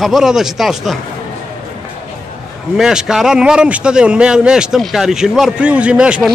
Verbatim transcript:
خبره ده چې تاسو ته میش کاران نور هم شته دی، میش ته هم کارېږي، نور پرېوځي میش به